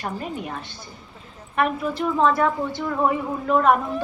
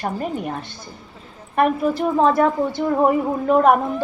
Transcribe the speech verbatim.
সামনে নিয়ে আসছে। কারণ প্রচুর মজা, প্রচুর হই হুল্লোড়, আনন্দ